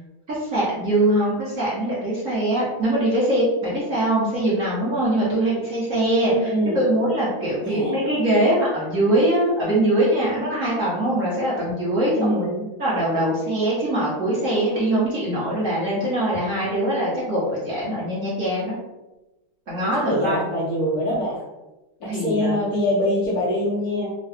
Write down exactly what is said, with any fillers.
Khách sạn Dương hông? Khách sạn với lại cái xe á, nếu mà đi với xe bạn biết sao hông? Xe giường nằm, đúng hông? Nhưng mà tui hay bị say xe, cái Ừm. tui muốn là, kiểu, bị mấy cái ghế mà ở dưới á, ở bên dưới nha, nó có hai tầng, đúng hông? Là sẽ ở tầng dưới, xong rồi Ừm. nó ở đầu đầu xe á, chứ mà ở cuối xe á đi hông có chịu nổi đâu bà, lên tới nơi là hai đứa là chắc gục và trển ở trên Nha Trang đó. Bà ngó Chắc thử vậy coi. là bà vừa rồi đó bà, đặt xe, Thì, ờ ơ, vi ai pi cho bà đi luôn nha.